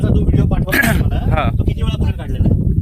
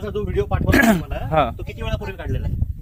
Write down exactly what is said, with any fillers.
जो व्हिडिओ पाठवला मला तो किती वेळापूर्वी काढलेला आहे?